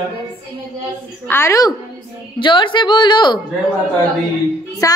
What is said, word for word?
आरू जोर से बोलो। जय माता दी।